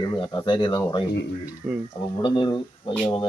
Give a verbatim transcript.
കസേരയെല്ലാം ഉറങ്ങി. അപ്പൊ ഇവിടെ നിന്ന് ഒരു പയ്യ വന്ന